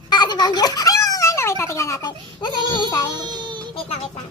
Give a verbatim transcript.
Ah, si Bangyo. Ay, oo nga na. Wait, tatignan natin. Nasa yung isa. Wait lang, wait lang.